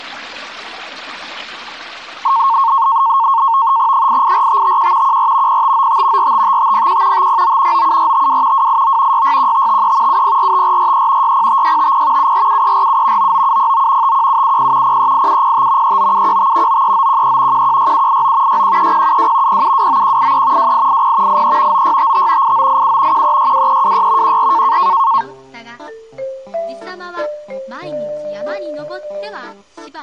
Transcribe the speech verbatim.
毎日山に登っては